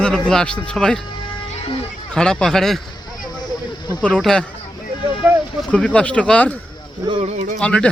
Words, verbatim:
আসছেন সবাই খাড়া পাহাড়ে উপরে ওঠা খুবই কষ্টকর অলরেডি